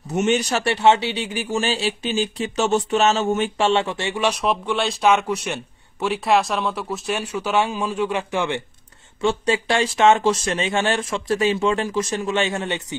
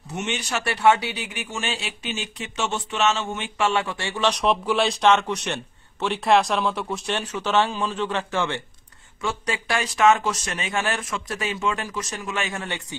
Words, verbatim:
ভূমির সাথে thirty degree কোণে একটি নিক্ষিপ্ত বস্তুর আনুভূমিক পাল্লা কত? এগুলা সবগুলাই স্টার কোশ্চেন, পরীক্ষায় আসার মতো কোশ্চেন, সুতরাং মনোযোগ রাখতে হবে। প্রত্যেকটাই স্টার কোশ্চেন, এখানের সবচেয়ে ইম্পর্টেন্ট কোশ্চেন গুলা এখানে লিখছি।